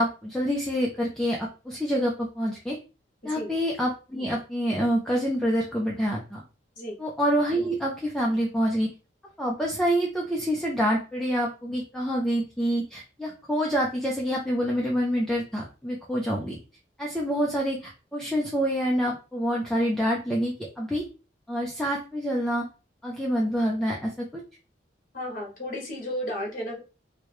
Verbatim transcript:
आप जल्दी से करके आप उसी जगह पर पहुँच गए जहाँ जी, पे आपने अपने अ, कज़िन ब्रदर को बिठाया था। जी। तो और वहीं आपकी फैमिली पहुँच गई। आप वापस आई तो किसी से डाँट पड़ी आपको कि कहाँ गई थी? या खो जाती जैसे कि आपने बोला मेरे मन में डर था, मैं खो जाऊँगी। ऐसे बहुत सारे क्वेश्चन्स हुए एंड आपको बहुत सारी डाँट लगी कि अभी अ, साथ में चलना, आगे मत भागना, ऐसा कुछ? हाँ, हाँ, थोड़ी-सी जो डाँट है ना